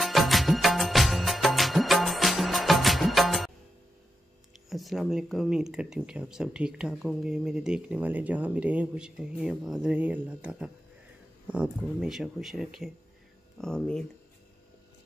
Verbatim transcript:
अस्सलाम वालेकुम। उम्मीद करती हूँ कि आप सब ठीक ठाक होंगे। मेरे देखने वाले जहाँ भी रहें खुश रहें, आबाद रहें। अल्लाह ताला आपको हमेशा खुश रखे, आमीन।